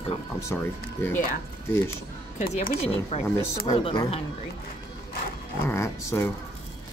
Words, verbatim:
Oh, I'm sorry. Yeah. Yeah. Fish. Because, yeah, we didn't so eat breakfast, so we're a little there. hungry. All right, so